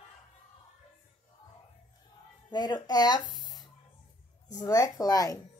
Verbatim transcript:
Letter F, slack line.